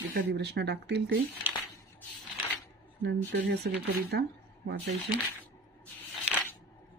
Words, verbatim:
एखादी प्रश्न टाकतील ते नंतर ह्या सगळ्या कविता वाचायच्या.